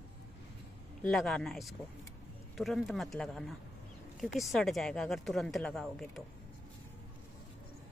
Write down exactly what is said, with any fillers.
लगाना है इसको, तुरंत मत लगाना क्योंकि सड़ जाएगा अगर तुरंत लगाओगे तो।